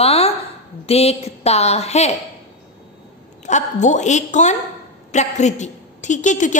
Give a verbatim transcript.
देखता है। अब वो एक कौन? प्रकृति, ठीक है, क्योंकि